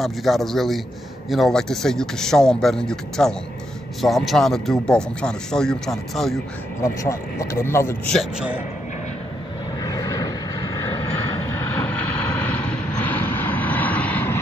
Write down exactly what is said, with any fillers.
Sometimes you got to really, you know, like they say, you can show them better than you can tell them. So I'm trying to do both. I'm trying to show you, I'm trying to tell you, but I'm trying to look at another jet, y'all.